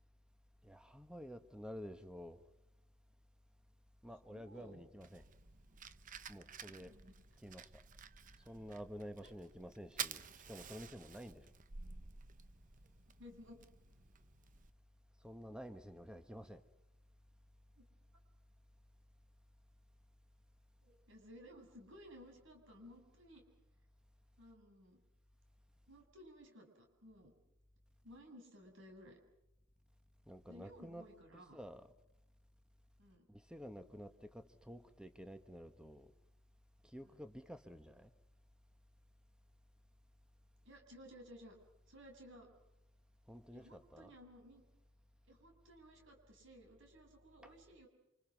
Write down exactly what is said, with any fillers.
いやハワイだとなるでしょう。まあ俺はグアムに行きません。もうここで消えました。そんな危ない場所には行きませんし、しかもその店もないんでしょ。そんなない店に俺は行きません。いやそれでもすごいね、美味しかったの本当に。あの本当に美味しかった。もう毎日食べたいぐらい。なんかなくなってさ、うん、店がなくなってかつ遠くて行けないってなると記憶が美化するんじゃない？いや違う違う違う違う、それは違う。本当に美味しかった？本当にあのみいや本当に美味しかったし、私はそこが美味しいよ